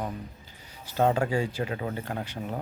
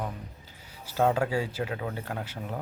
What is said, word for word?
స్టార్టర్కి ఇచ్చేటటువంటి కనెక్షన్లో